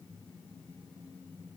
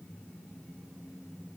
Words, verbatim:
(no speech)